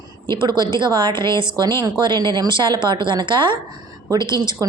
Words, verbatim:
ఇప్పుడు కొద్దిగా వాటర్ వేసుకొని ఇంకో రెండు నిమిషాల పాటు కనుక ఉడికించుకుంటే